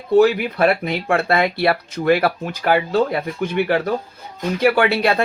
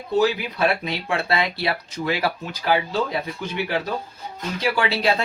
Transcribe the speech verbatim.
कोई भी फर्क नहीं पड़ता है कि आप चूहे का पूंछ काट दो या फिर कुछ भी कर दो। उनके अकॉर्डिंग क्या था